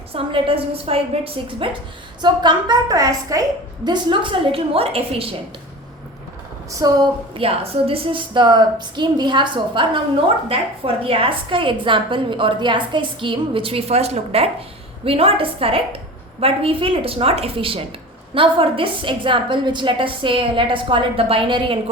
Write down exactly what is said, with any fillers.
Some letters use five bits, six bits. So compared to ASCII, this looks a little more efficient. So yeah, so this is the scheme we have so far. Now note that for the ASCII example or the ASCII scheme which we first looked at, we know it is correct, but we feel it is not efficient. Now for this example, which let us say, let us call it the binary encoding